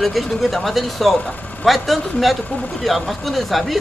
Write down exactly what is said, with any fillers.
Que eles não aguentam mais, eles soltam. Vai tantos metros cúbicos de água, mas quando eles avisam,